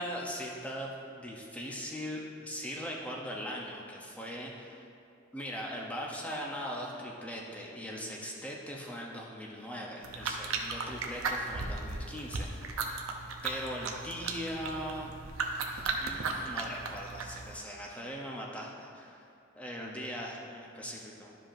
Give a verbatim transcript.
Una cita difícil, sí recuerdo el año que fue, mira, el Barça ha ganado dos tripletes y el sextete fue en el dos mil nueve, el segundo triplete fue en el dos mil quince, pero el día, no recuerdo, así que se me atreví y me mataste, el día específico.